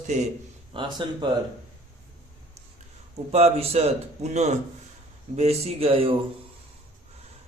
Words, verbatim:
थे आसन पर उपाविशत पुनः बेसी गयो।